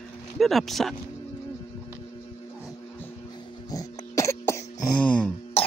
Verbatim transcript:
Get upset. Mm.